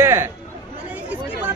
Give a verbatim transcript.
इसकी